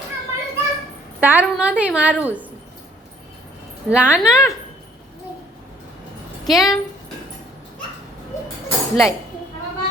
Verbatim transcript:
તારું નથી, મારું. લાના કેમ લઈ